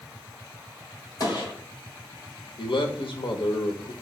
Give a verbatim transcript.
He left his mother